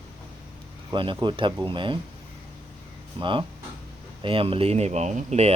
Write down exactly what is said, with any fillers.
ကွန်နှစ်ခုထပ်ပူမယ်နော်ဘင်းကမလေးနေပါဘူးလှည့်